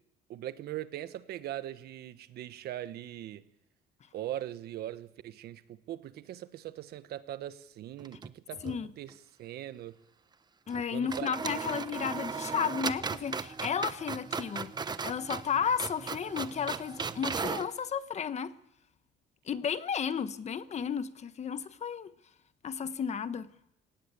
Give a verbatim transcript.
o Black Mirror tem essa pegada de te deixar ali horas e horas refletindo, tipo, pô, por que que essa pessoa tá sendo tratada assim? O que que tá Sim. acontecendo? É, e no final tem aquela virada de chave, né? Porque ela fez aquilo. Ela só tá sofrendo que ela fez uma criança sofrer, né? E bem menos, bem menos, porque a criança foi assassinada.